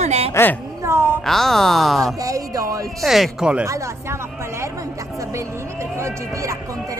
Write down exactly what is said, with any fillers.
Eh. No. Ah. Dei dolci. Eccole. Allora siamo a Palermo in Piazza Bellini perché oggi vi racconteremo